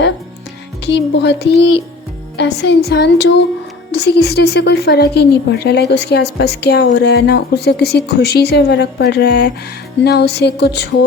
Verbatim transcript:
कि बहुत ही ऐसा इंसान जो जैसे किसी चीज़ से कोई फ़र्क ही नहीं पड़ रहा है, लाइक उसके आसपास क्या हो रहा है, ना उसे किसी खुशी से फ़र्क पड़ रहा है, ना उसे कुछ हो